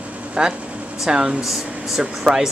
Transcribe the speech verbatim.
That sounds surprising.